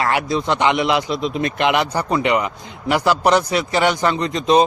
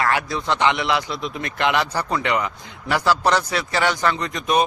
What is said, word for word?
आठ दिवसात आलेला असलं तर तुम्ही काढा, झाकून ठेवा. नसता परत शेतकऱ्याला सांगू इच्छितो